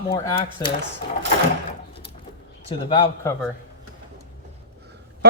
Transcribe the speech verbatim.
more access to the valve cover.